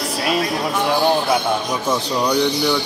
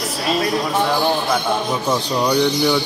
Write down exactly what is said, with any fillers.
تسعين واحد صفر أربعة عشر أربعة عشر. هاي